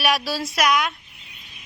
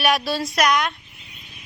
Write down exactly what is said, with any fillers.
Dun sa